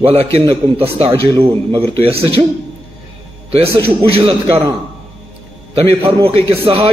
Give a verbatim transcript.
वलकिन्नकुम तस्ताजिलून, मगर तुह हसा तुह हसा उजलत करान। तमे फरमो कि सहाबी